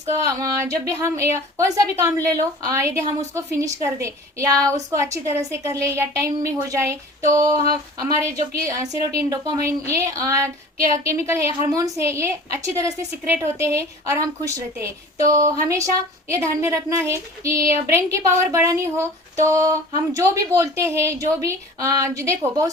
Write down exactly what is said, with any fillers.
जब भी हम कोई सा भी काम ले लो, यदि हम उसको फिनिश कर दे या उसको अच्छी तरह से कर ले या टाइम में हो जाए, तो हमारे जो कि सेरोटोनिन, डोपामाइन, ये केमिकल है, हार्मोन्स है, ये अच्छी तरह से सीक्रेट होते हैं और हम खुश रहते हैं। तो हमेशा ये ध्यान में रखना है कि ब्रेन की पावर बढ़ानी हो तो हम जो भी बोलते हैं, जो भी देखो बहुत